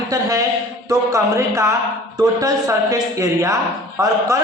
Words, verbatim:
है तो कमरे का टोटल सरफेस एरिया और कर्व